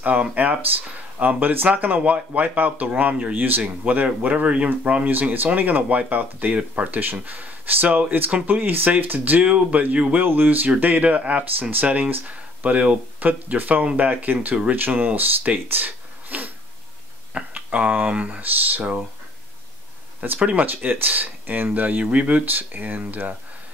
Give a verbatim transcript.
um, apps, um, but it's not going to wi wipe out the ROM you're using. Whether whatever you're ROM using, it's only going to wipe out the data partition. So it's completely safe to do, but you will lose your data, apps, and settings, but it'll put your phone back into original state. Um, so that's pretty much it. And uh, you reboot, and uh,